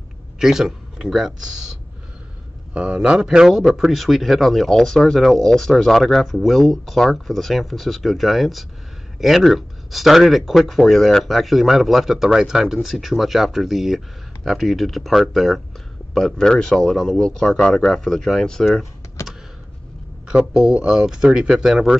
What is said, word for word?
Jason, congrats. Uh, not a parallel, but pretty sweet hit on the All-Stars. N L All-Stars autograph, Will Clark for the San Francisco Giants. Andrew, started it quick for you there. Actually, you might have left at the right time. Didn't see too much after the after you did depart there. But very solid on the Will Clark autograph for the Giants there. Couple of thirty-fifth anniversary